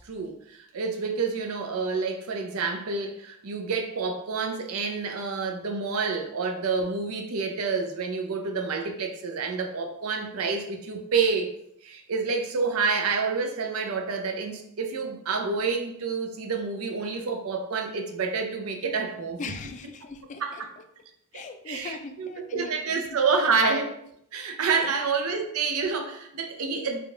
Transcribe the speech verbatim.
True. It's because, you know, uh, like for example, you get popcorns in uh, the mall or the movie theaters when you go to the multiplexes, and the popcorn price which you pay is like so high. I always tell my daughter that in, if you are going to see the movie only for popcorn, it's better to make it at home Yeah, because it is so high. And I always say, you know, that